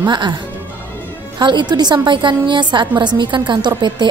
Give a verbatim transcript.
Jamaah. Hal itu disampaikannya saat meresmikan kantor P T